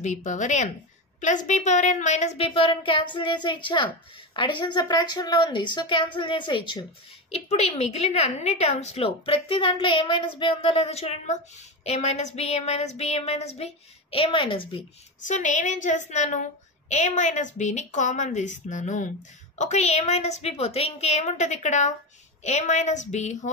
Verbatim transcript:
b power n plus b power n minus b power n cancel చేసేయచ్చా? Addition subtraction లో ఉంది, so cancel చేసేయచ్చు. ఇప్పుడు ఈ మిగిలిన అన్ని టర్మ్స్ లో ప్రతి దాంట్లో ఏ మైనస్ బి ఉందో లేదో చూడండి మా. ఏ మైనస్ బి, ఏ మైనస్ బి, ఏ మైనస్ బి, ఏ మైనస్ బి. సో నేనేం చేస్తున్నాను, ఏ మైనస్ బిని కామన్ తీస్తున్నాను. ఒక ఏ మైనస్ బి పోతే ఇంకేముంటది ఇక్కడ, ఏ మైనస్ బి